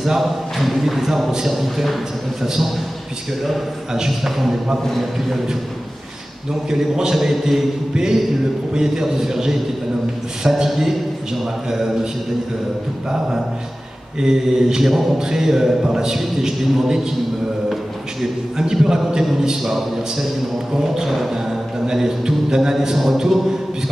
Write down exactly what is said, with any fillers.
arbres sont devenus des arbres serviteurs d'une certaine façon, puisque l'homme a juste à prendre les bras pour venir cueillir les fruits. Donc les branches avaient été coupées, le propriétaire de ce verger était un homme fatigué, genre euh, M. Euh, Poupard, hein, et je l'ai rencontré euh, par la suite et je lui ai demandé qu'il me... Je lui ai un petit peu raconté mon histoire, c'est-à-dire celle d'une rencontre, d'un aller-retour, d'un aller sans retour, puisque